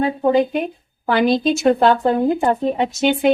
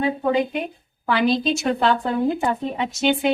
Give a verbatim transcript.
मैं थोड़े से पानी की छिड़काव करूंगी ताकि अच्छे से